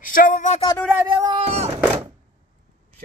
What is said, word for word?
什么报告都来别了。